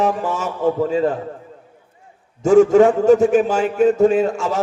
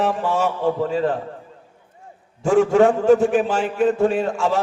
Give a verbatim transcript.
মা ও বোনেরা, দূর দূরান্ত থেকে মাইকের ধ্বনির আওয়াজ